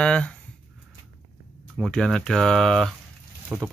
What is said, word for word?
Kemudian ada tutup